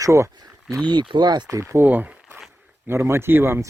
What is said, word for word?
Якщо її класти по нормативам